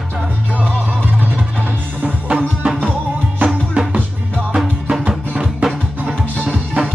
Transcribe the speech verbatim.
(no speech)